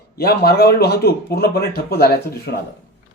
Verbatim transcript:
या मार्गावरील वाहतूक पूर्णपणे ठप्प झाल्याचं दिसून आलं.